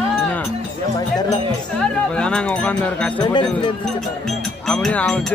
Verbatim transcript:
இப்பதானே அங்க உட்காந்து ஒரு கஷ்டப்பட்டு அப்படியே